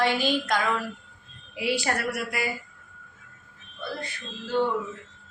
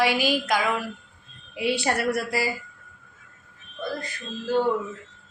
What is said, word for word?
হয়নি কারণ এই সাজাগোজাতে কত সুন্দর